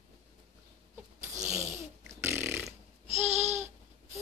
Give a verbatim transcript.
(no speech)